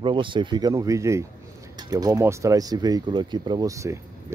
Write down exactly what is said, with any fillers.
Para você, fica no vídeo aí, que eu vou mostrar esse veículo aqui para você.